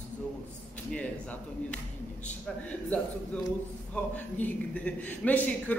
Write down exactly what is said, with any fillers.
Cudzołóstwo. Nie, za to nie zginiesz. Za cudzołóstwo nigdy. Myśl